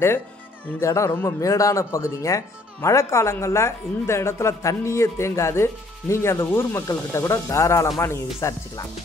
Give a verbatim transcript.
இந்த இடம் ரொம்ப மேடான பகுதிங்க. மழை காலங்களில் இந்த இடத்துல தண்ணியே தேங்காது. நீங்கள் அந்த ஊர் மக்கள்கிட்ட கூட தாராளமாக நீங்கள் விசாரிச்சுக்கலாம்.